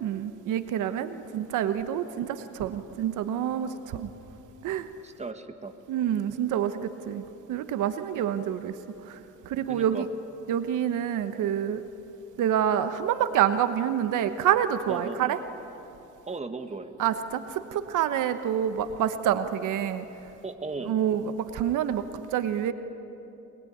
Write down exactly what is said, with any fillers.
음, 이에케라멘 진짜 여기도 진짜 추천. 진짜 너무 추천. 진짜 맛있겠다. 음, 진짜 맛있겠지. 왜 이렇게 맛있는 게 많은지 모르겠어. 그리고 그러니까. 여기 여기는 그 내가 한 번밖에 안 가보긴 했는데 카레도 좋아해. 카레? 어, 나 너무 좋아해. 아 진짜? 스프 카레도 마, 맛있잖아, 되게. 어, 어. 어, 막 작년에 막 갑자기 유행.